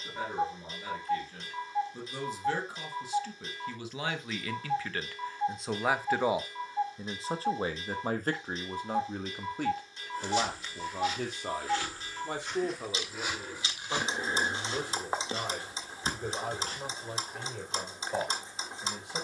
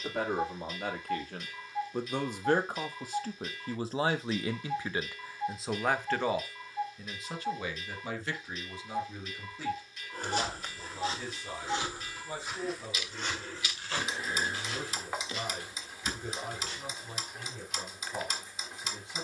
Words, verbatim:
the better of him on that occasion. But though Zverkov was stupid, he was lively and impudent, and so laughed it off, and in such a way that my victory was not really complete. The laugh was on his side. My schoolfellows were merciless guys, because I was not like any of them thought.